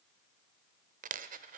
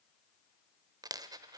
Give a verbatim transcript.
(no speech)